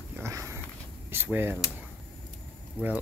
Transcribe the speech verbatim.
uh, is well well